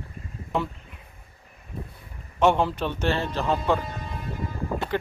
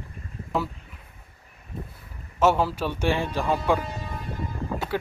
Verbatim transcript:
हम अब हम चलते हैं जहाँ पर